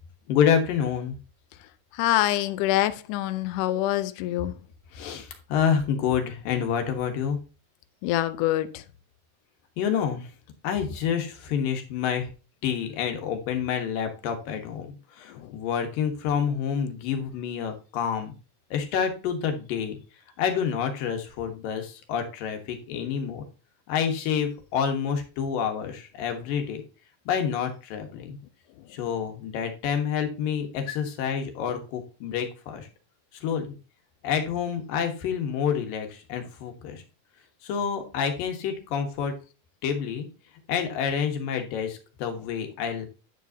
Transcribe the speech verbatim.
Good afternoon. Hi, good afternoon. How was you? Uh, good. And what about you? Yeah, good. You know, I just finished my tea and opened my laptop at home. Working from home give me a calm start to the day. I do not rush for bus or traffic anymore. I save almost two hours every day by not traveling. So that time help me exercise or cook breakfast slowly. At home I feel more relaxed and focused. So I can sit comfortably and arrange my desk the way I like.